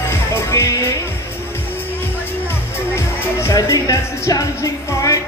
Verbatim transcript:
Okay. So I think that's the challenging part.